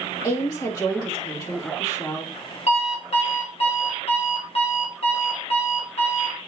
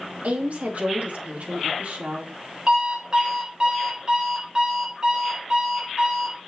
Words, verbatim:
Ames had joined his patron at the show.